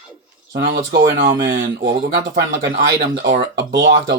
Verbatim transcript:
So now let's go in um and well we're going to have to find like an item or a block that